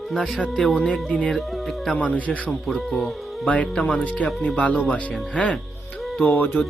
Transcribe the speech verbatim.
আপনার সাথে অনেক দিনের একটা মানুষের সম্পর্ক বা একটা মানুষকে আপনি ভালোবাসেন, হ্যাঁ, তো যদি